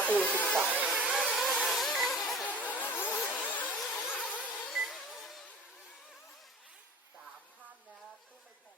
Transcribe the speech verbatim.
kuusikymmentä.